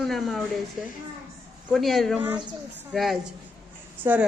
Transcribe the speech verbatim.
નામ આવડે છે? કોની હારે રમો? રાજ. સરસ.